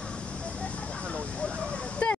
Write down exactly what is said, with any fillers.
对。